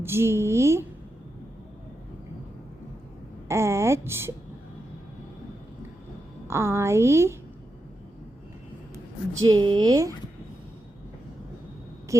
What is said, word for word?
G H I J K